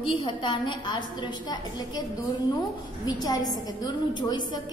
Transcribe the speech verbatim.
હતા અને આર્ષદ્રષ્ટા એટલે કે દૂરનું વિચારી શકે, દૂરનું જોઈ શકે